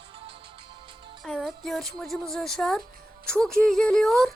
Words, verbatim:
Evet, yarışmacımız Yaşar. Çok iyi geliyor.